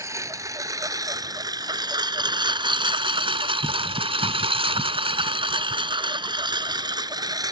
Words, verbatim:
(no speech)